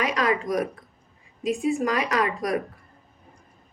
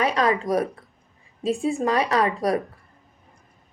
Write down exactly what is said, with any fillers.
My artwork. This is my artwork.